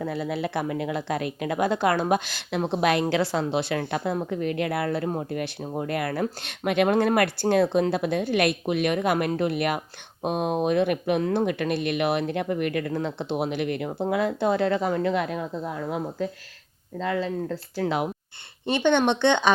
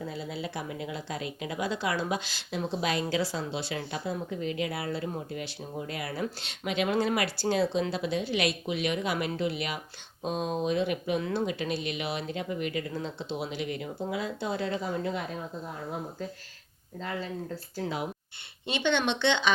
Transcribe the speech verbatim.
നല്ല നല്ല കമൻറ്റുകളൊക്കെ അറിയിക്കുന്നുണ്ട്. അപ്പോൾ അത് കാണുമ്പോൾ നമുക്ക് ഭയങ്കര സന്തോഷമാണ് കേട്ടോ. അപ്പോൾ നമുക്ക് വീഡിയോ ഇടാനുള്ളൊരു മോട്ടിവേഷനും കൂടെയാണ്. മറ്റേ നമ്മളിങ്ങനെ മടിച്ചിങ്ങനെ നിൽക്കും, എന്താ പറയുക, ഒരു ലൈക്കും ഇല്ല, ഒരു കമൻറ്റും ഇല്ല, ഒരു റിപ്ലൈ ഒന്നും കിട്ടണില്ലല്ലോ, എന്തിനാ അപ്പോൾ വീഡിയോ ഇടണമെന്നൊക്കെ തോന്നൽ വരും. അപ്പോൾ ഇങ്ങനത്തെ ഓരോരോ കമൻറ്റും കാര്യങ്ങളൊക്കെ കാണുമ്പോൾ നമുക്ക് ഇടാനുള്ള ഇൻട്രസ്റ്റ് ഉണ്ടാവും. ഇനിയിപ്പോൾ നമുക്ക്